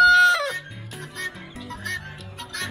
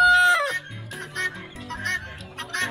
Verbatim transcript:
(no speech)